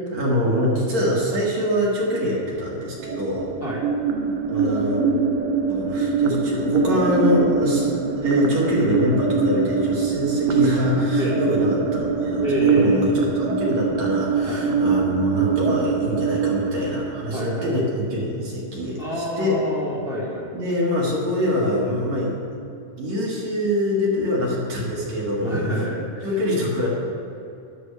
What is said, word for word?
あの、俺実は最初は長距離やってたんですけど、はい。あの、ちょっとちょ他の、すえー長距離のメンバーと比べて、ちょっと成績がええ、良くなかったので、ええええええ。ちょっと短距離だったら、あの、なんとかいいんじゃないかみたいな話にはい。なって、で、短距離に移籍あして、あ、はいはい。で、まあそこでは、まあ、優秀ではなかったんですけれども、はいはいはい。長距離と比